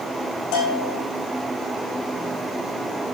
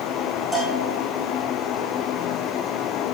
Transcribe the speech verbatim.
(no speech)